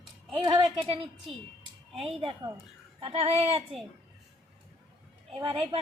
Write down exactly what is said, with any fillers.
এইভাবে কেটে নিচ্ছি। এই দেখো কাটা হয়ে গেছে। এবার এই